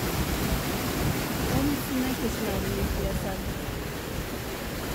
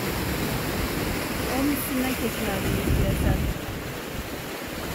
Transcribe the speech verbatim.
Onun üstünden keçməliyiz deyəsən.